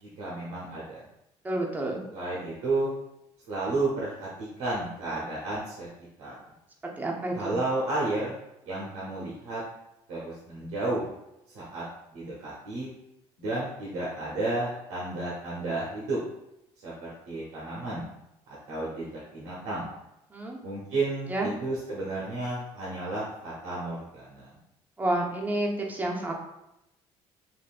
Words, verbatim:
jika memang ada. Betul betul. Selain itu, selalu perhatikan keadaan sekitar. Seperti apa itu? Kalau air yang kamu lihat terus menjauh saat didekati dan tidak ada tanda-tanda hidup seperti tanaman atau jejak binatang, hmm? mungkin ya? Itu sebenarnya hanyalah fata morgana. Wah, ini tips yang sangat